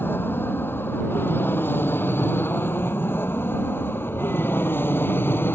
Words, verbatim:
(no speech)